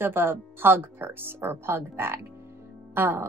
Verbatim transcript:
of a pug purse or a pug bag. Um,